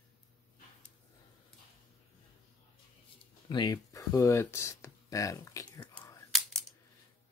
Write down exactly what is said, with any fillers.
And then you put the battle gear on.